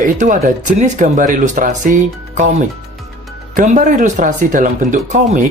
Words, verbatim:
Itu ada jenis gambar ilustrasi komik. Gambar ilustrasi dalam bentuk komik